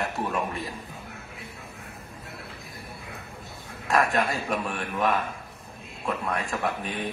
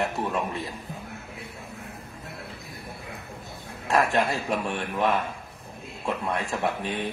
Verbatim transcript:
ผู้ร้องเรียนถ้าจะให้ประเมินว่ากฎหมายฉบับนี้